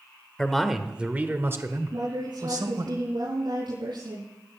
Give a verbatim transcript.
Her mind, the reader must remember, was Margaret's heart was somewhat beating well nigh to bursting.